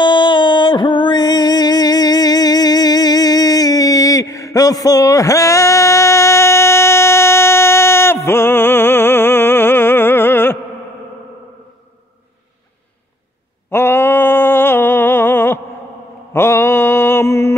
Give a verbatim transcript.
For heaven, oh, amen.